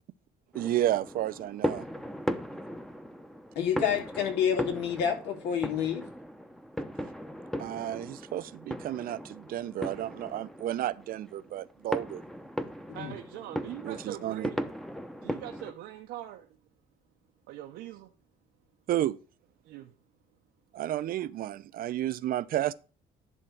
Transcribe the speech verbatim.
Yeah, as far as I know. Are you guys going to be able to meet up before you leave? Uh, he's supposed to be coming out to Denver. I don't know. I'm, well, not Denver, but Boulder. Hey, John, do you got your green, do you got your green card or your visa? Who? You. I don't need one. I use my pass.